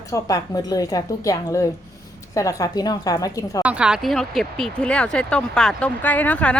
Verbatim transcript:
เข้าปากหมดเลยค่ะทุกอย่างเลยสวัสดีค่ะพี่น้องค่ะมากินข้าวน้องค่ะที่เขาเก็บปีที่แล้วใช้ต้มปลาต้มไก่นะคะ